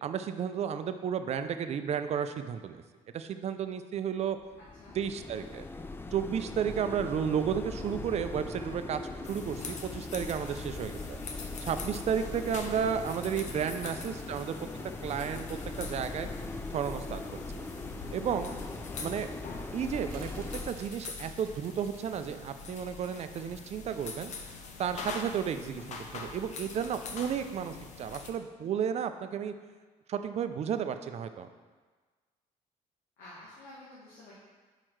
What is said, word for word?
আমরা সিদ্ধান্ত আমাদের পুরো ব্র্যান্ডটাকে রিব্র্যান্ড করার সিদ্ধান্ত নিয়েছি। এটা সিদ্ধান্ত নিচ্ছি হলো তেইশ তারিখে। চব্বিশ তারিখে আমরা লোগো থেকে শুরু করে ওয়েবসাইটের উপরে কাজ শুরু করছি, পঁচিশ তারিখে আমাদের শেষ হয়ে গেছে। ছাব্বিশ তারিখ থেকে আমরা আমাদের এই ব্র্যান্ড মেসেজটা আমাদের প্রত্যেকটা ক্লায়েন্ট প্রত্যেকটা জায়গায় ছড়ানো স্টার্ট করেছি। এবং মানে এই যে মানে প্রত্যেকটা জিনিস এত দ্রুত হচ্ছে না যে আপনি মনে করেন একটা জিনিস চিন্তা করবেন তার সাথে সাথে ওটা এক্সিকিউশন করতে হবে, এবং এটা না অনেক মানসিক চাপ, আসলে বলে না আপনাকে আমি সঠিকভাবে বুঝাতে পারছি না হয়তো।